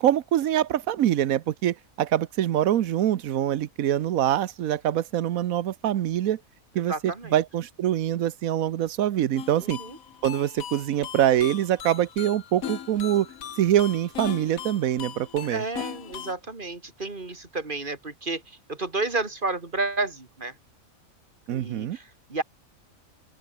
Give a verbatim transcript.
como cozinhar para a família, né, porque acaba que vocês moram juntos, vão ali criando laços, acaba sendo uma nova família que você vai Exatamente. construindo, assim, ao longo da sua vida. Então, assim, Uhum. quando você cozinha para eles, acaba que é um pouco como se reunir em família também, né, para comer. É, exatamente. Tem isso também, né, porque eu tô dois anos fora do Brasil, né, e Uhum. e